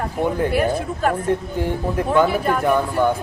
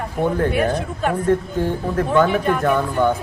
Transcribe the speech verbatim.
ਖੋਲ੍ਹੇ ਗਏ ਉਹਦੇ ਤੇ ਉਹਦੇ ਬੰਨ੍ਹ ਤੇ ਜਾਣ ਵਾਸਤੇ